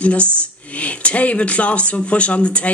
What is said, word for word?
Tablets lost and put on the table.